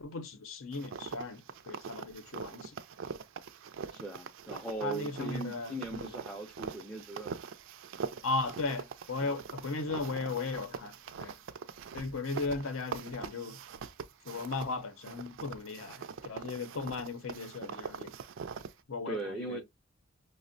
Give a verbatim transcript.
都不止十一年、十二年，对，才把这个剧完成。是啊，然后他那个上面的今年不是还要出《鬼灭之刃》？啊，对，我有《鬼灭之刃》，我也我也有看。对，所以《鬼灭之刃》大家怎么讲就。说漫画本身不怎么厉害，主要是这个动漫这个飞碟社比较厉害。对，因为